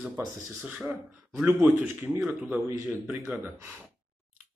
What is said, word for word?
безопасности США, в любой точке мира туда выезжает бригада